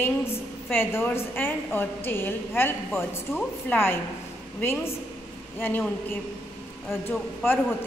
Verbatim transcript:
Wings, feathers and a tail help birds to fly. Wings यानी उनके जो पर होते